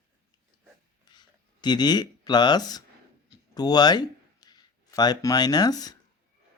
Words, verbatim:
three plus two I five minus